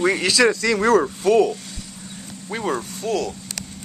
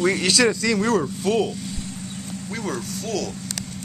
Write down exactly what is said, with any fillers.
We, you should have seen we were full. We were full.